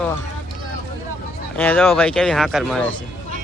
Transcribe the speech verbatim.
અહીંયા જો ભાઈ કેવી હાકર મારે છે.